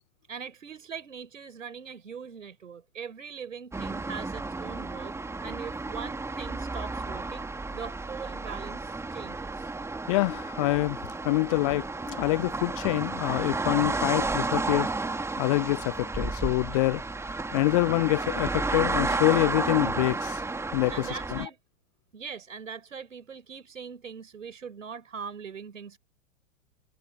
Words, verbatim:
And it feels like nature is running a huge network. Every living thing has its own role, and if one thing stops working, the whole balance changes. Yeah, I coming to like I like the food chain. Uh, if one type disappears, other gets affected. So there, another one gets affected, and slowly everything breaks in the And that's ecosystem. why, yes, and that's why people keep saying things we should not harm living things.